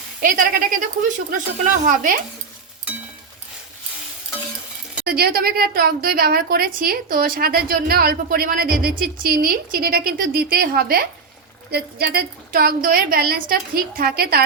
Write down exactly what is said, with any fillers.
এই তরকারিটা কিন্তু খুবই শুকনো শুকনো হবে। তো যেহেতু আমি এখানে টক দই ব্যবহার করেছি, তো স্বাদের জন্য অল্প পরিমাণে দিয়ে দিচ্ছি চিনি। চিনিটা কিন্তু দিতেই হবে যাতে টক দইয়ের ব্যালেন্সটা ঠিক থাকে। তার